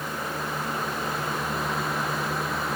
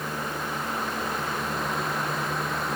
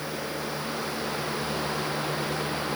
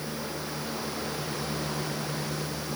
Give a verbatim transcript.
(no speech)